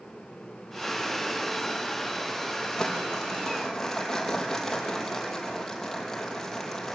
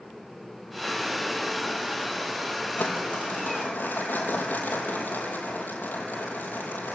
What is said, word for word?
(no speech)